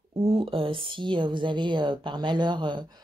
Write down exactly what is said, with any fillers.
ou euh, si vous avez euh, par malheur euh,